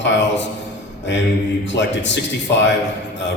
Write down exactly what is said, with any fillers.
piles, and we collected sixty-five uh,